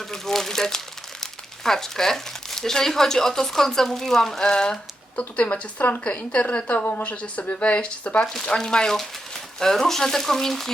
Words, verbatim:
żeby było widać paczkę. Jeżeli chodzi o to, skąd zamówiłam, to tutaj macie stronkę internetową, możecie sobie wejść, zobaczyć. Oni mają różne te kominki,